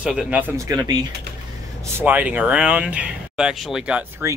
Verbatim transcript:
so that nothing's going to be sliding around. I've actually got three